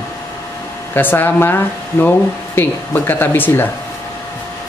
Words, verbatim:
kasama nung pink, magkatabi sila.